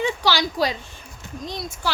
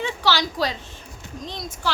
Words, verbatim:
Conquer means